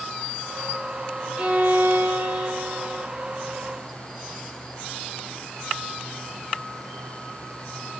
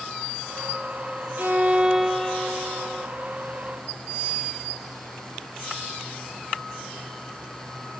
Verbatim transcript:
(no speech)